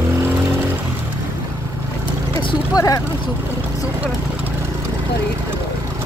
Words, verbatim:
è super, eh? Super, super, super hit.